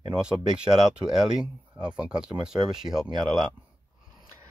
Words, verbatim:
And also big shout out to Ellie uh, from customer service. She helped me out a lot.